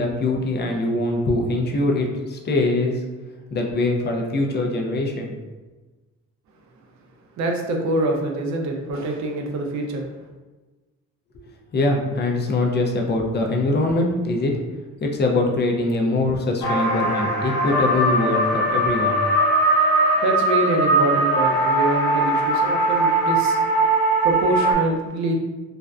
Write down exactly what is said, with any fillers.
the beauty and you want to ensure it stays that way for the future generation. That's the core of it, isn't it? Protecting it for the future. Yeah, and it's not just about the environment, is it? It's about creating a more sustainable and equitable world for everyone. That's really an important point. Environmental issues often disproportionately